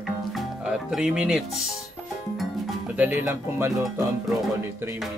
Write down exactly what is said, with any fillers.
three minutes. Madali lang pong maluto ang broccoli, three minutes.